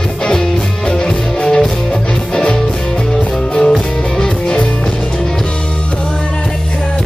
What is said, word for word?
(no speech)